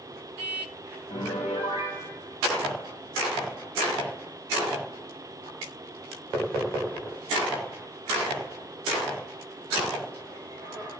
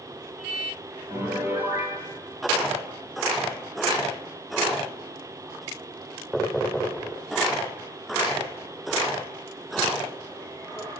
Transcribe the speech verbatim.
(no speech)